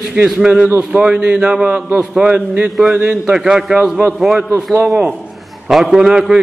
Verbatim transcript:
сме недостойни и няма достоен нито един, така казва Твоето Слово. Ако някой